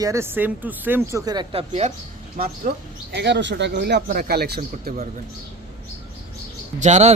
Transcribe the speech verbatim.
পেয়ারে same to same চোখের একটা pair মাত্র এগারোশো টাকা হলে আপনারা কালেকশন করতে পারবেন। যারা